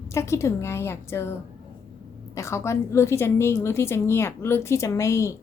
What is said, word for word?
ก็คิดถึงไงอยากเจอแต่เขาก็เลือกที่จะนิ่งเลือกที่จะเงียบเลือกที่จะไม่